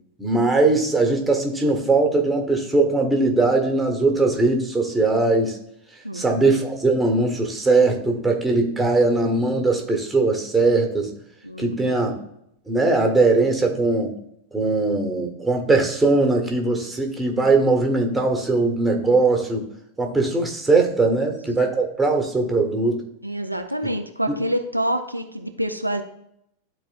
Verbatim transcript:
mas a gente está sentindo falta de uma pessoa com habilidade nas outras redes sociais, saber fazer um anúncio certo para que ele caia na mão das pessoas certas, que tenha, né, aderência com, com, com a persona que, você, que vai movimentar o seu negócio, com a pessoa certa, né, que vai comprar o seu produto. Exatamente, com aquele toque que de persuasão